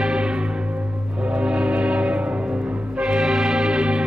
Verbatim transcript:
(no speech)